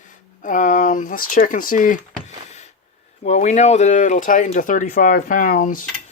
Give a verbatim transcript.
Um, let's check and see. Well, we know that it'll tighten to thirty-five pounds.